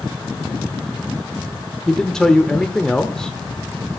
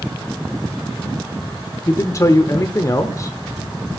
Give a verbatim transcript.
He didn't tell you anything else?